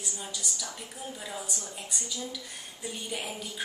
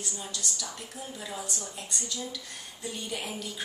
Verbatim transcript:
is not just topical but also exigent. The lead N D